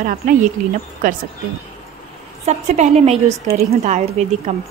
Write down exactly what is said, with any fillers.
और आप ना ये क्लीन अप कर सकते हो। सबसे पहले मैं यूज़ कर रही हूँ द आयुर्वेदिक कंपनी